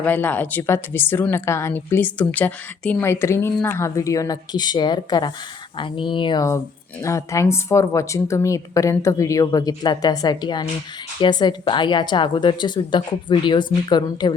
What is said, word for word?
लावायला अजिबात विसरू नका आणि प्लीज तुमच्या तीन मैत्रिणींना हा व्हिडिओ नक्की शेअर करा. आणि थँक्स फॉर वॉचिंग. तुम्ही इथपर्यंत व्हिडिओ बघितला त्यासाठी. आणि यासाठी याच्या अगोदरचे सुद्धा खूप व्हिडिओज मी करून ठेवले